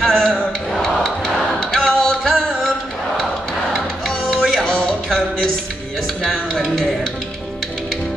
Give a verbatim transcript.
Come, y'all come, oh y'all come to see us now and then.